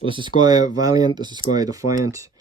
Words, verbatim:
So this is Skaya Valiant, this is Skaya Defiant.